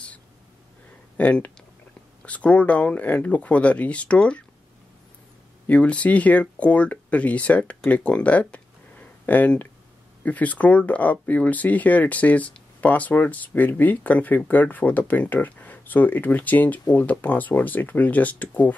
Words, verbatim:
and scroll down and look for the restore. You will see here cold reset. Click on that, and if you scroll up, you will see here it says passwords will be configured for the printer. So it will change all the passwords. It will just go